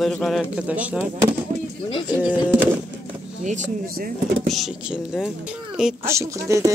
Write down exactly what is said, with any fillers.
var arkadaşlar. Ee, ne için güzel? Bu şekilde. Evet, bu şekilde de